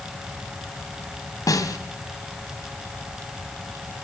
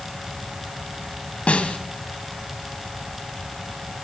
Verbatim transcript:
(no speech)